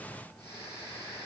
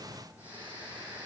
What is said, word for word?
(no speech)